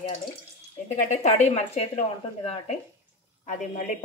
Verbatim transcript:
వేయాలి, ఎందుకంటే తడి మన చేతిలో ఉంటుంది కాబట్టి అది మళ్ళీ